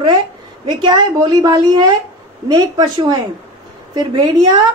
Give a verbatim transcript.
वे क्या है? भोली भाली है, नेक पशु हैं। फिर भेड़िया